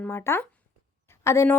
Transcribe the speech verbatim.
అనమాట. అదే